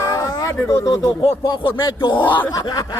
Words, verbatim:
ดูดูดูโคตรพ่อโคตรแม่โจ๊ก